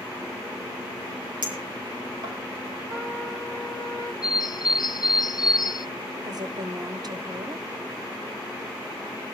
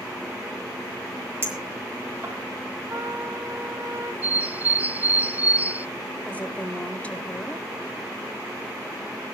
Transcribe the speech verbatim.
as I belong to her.